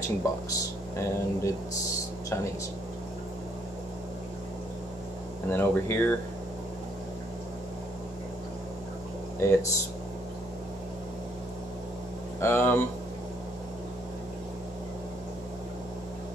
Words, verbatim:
box, and it's Chinese. And then over here it's um